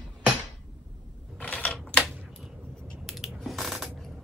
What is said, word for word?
(no speech)